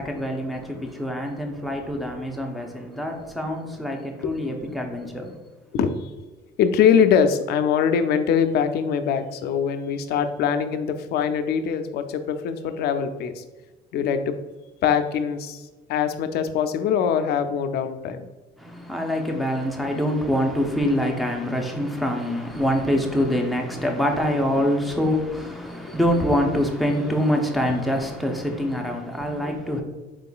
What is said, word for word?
Valley, Machu Picchu, and then fly to the Amazon basin. That sounds like a truly epic adventure. It really does. I'm already mentally packing my bag. So when we start planning in the finer details, what's your preference for travel pace? Do you like to pack in s- as much as possible or have more downtime? I like a balance. I don't want to feel like I'm rushing from one place to the next, but I also don't want to spend too much time just uh, sitting around. I like to